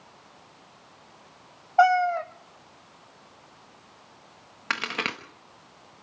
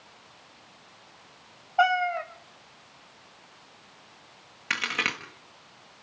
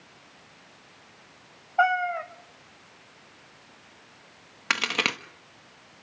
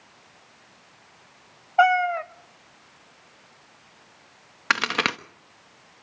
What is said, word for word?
(no speech)